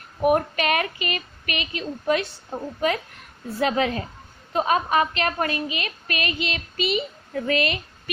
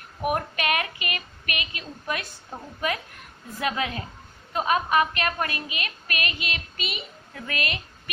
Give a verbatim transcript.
और पैर के पे के ऊपर ऊपर ज़बर है। तो अब आप क्या पढ़ेंगे, पे ये पी रे